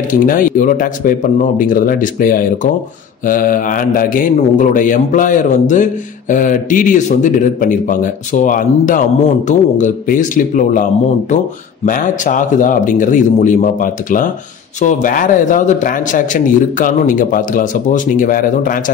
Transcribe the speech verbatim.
இருக்கீங்கன்னா எவ்வளோ டேக்ஸ் பே பண்ணணும் அப்படிங்கிறதுலாம் டிஸ்பிளே ஆகிருக்கும். அண்ட் அகெயின் உங்களோட எம்ப்ளாயர் வந்து டிடிஎஸ் வந்து டிடக்ட் பண்ணியிருப்பாங்க. ஸோ அந்த அமௌண்ட்டும் உங்கள் பே ஸ்லிப்பில் உள்ள அமௌண்ட்டும் மேட்ச் ஆகுதா அப்படிங்கிறது இது மூலியமாக பார்த்துக்கலாம். ஸோ வேறு ஏதாவது டிரான்சாக்ஷன் இருக்கான்னு நீங்கள் பார்த்துக்கலாம். சப்போஸ் நீங்கள் வேறு எதுவும் டிரான்சாக்ஷன்